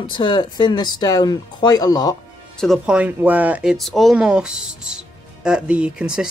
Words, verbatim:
to thin this down quite a lot, to the point where it's almost at the consistency